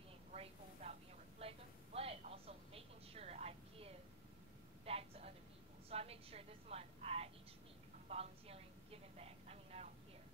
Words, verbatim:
being grateful, about being reflective, but also making sure I give back to other people. So I make sure this month, I each week, I'm volunteering, giving back. I mean, I don't care.